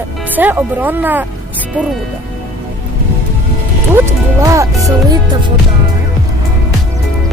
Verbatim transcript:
Це оборонна споруда. Тут була залита вода.